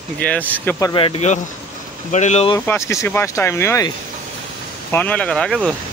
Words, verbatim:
Gas के ऊपर बैठ गयो। बड़े लोगों के पास किसी के पास टाइम नहीं भाई, फोन में लगा रहा क्या तू?